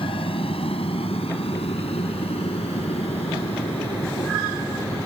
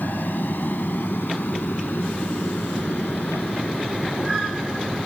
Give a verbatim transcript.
(no speech)